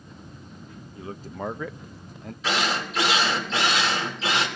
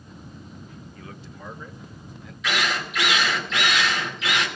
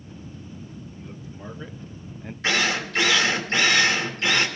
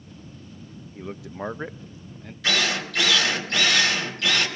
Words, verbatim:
He looked at Margaret and